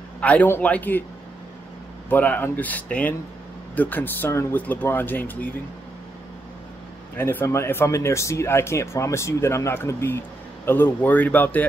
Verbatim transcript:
I don't like it, but I understand the concern with LeBron James leaving. And if I'm if I'm in their seat, I can't promise you that I'm not going to be a little worried about that.